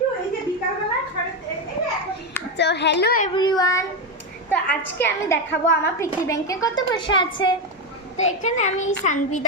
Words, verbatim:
তো hello everyone, তো আজকে আমি দেখাবো আমার পিগি ব্যাংকে কত পয়সা আছে। তো এখানে আমি সানবিদা